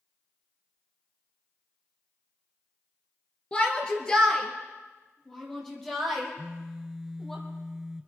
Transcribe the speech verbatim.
Why won't you die? Why won't you die? What?